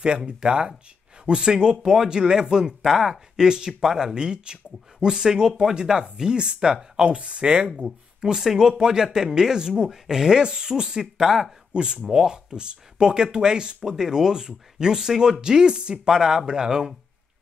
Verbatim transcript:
enfermidade. O Senhor pode levantar este paralítico. O Senhor pode dar vista ao cego. O Senhor pode até mesmo ressuscitar os mortos, porque tu és poderoso. E o Senhor disse para Abraão: